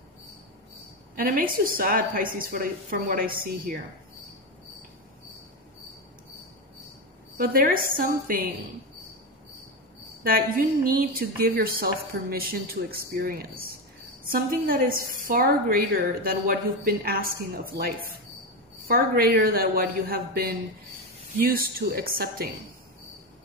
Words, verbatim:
And it makes you sad, Pisces, from what I see here. But there is something that you need to give yourself permission to experience. Something that is far greater than what you've been asking of life. Far greater than what you have been used to accepting.